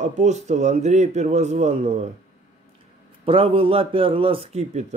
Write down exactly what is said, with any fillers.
апостола Андрея Первозванного в правой лапе орла скипетр.